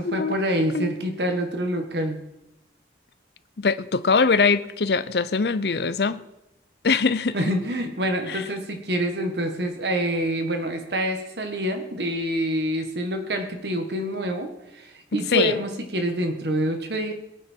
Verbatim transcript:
Fue por ahí cerquita del otro local. Ve- Toca volver a ir, que ya, ya se me olvidó esa. Bueno, entonces si quieres, entonces, eh, bueno, está esa salida de ese local que te digo que es nuevo y Sí, podemos, si quieres, dentro de ocho días.